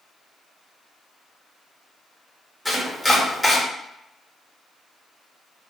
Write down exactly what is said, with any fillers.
(no speech)